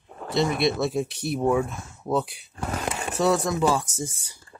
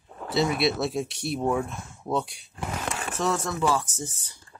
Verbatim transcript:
Then we get like a keyboard. Look. So let's unbox this.